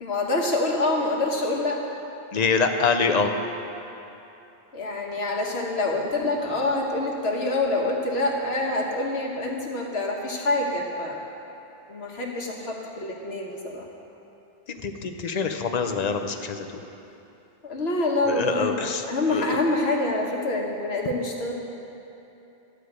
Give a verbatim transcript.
ما اقدرش اقول اه ما اقدرش اقول لا. ليه لا؟ ليه اه؟ يعني علشان لو قلت لك اه هتقولي الطريقة، ولو قلت لا هتقولي يبقى انت ما بتعرفيش حاجة، فما احبش اتحط في الاتنين بصراحة. انت انت انت فينك حرمانية صغيرة بس مش عايزة تقول. لا لا والله، اهم ح- اهم حاجة على فكرة ان البني ادم يشتغل.